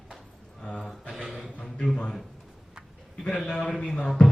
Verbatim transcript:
അല്ലെങ്കിൽ അങ്കിൾമാരും, ഇവരെല്ലാവരും ഈ നാൽപ്പത്